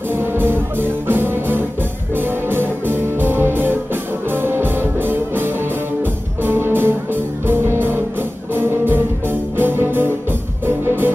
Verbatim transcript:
(no speech)